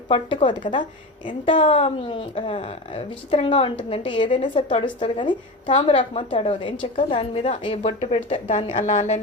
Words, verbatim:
పట్టుకోదు కదా, ఎంత విచిత్రంగా ఉంటుందంటే ఏదైనా సరే తడుస్తుంది కానీ తామరాకు మాత్రం తడవదు. ఏం చక్క దాని మీద ఏ బొట్టు పెడితే దాన్ని అలా అలా